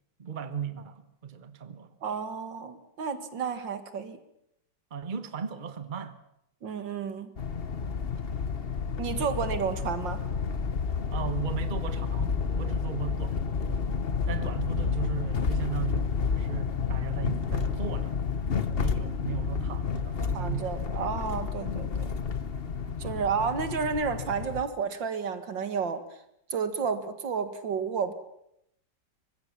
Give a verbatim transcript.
五百公里吧，我觉得差不多哦，那那还可以。啊，因为船走得很慢。嗯嗯，你坐过那种船吗？啊，我没坐过长途，我只坐过短途。但短途的就是就相当于是大家在一起在那坐着，没有没有说躺着。躺着哦，对对对，就是哦，那就是那种船就跟火车一样，可能有坐坐坐铺卧铺。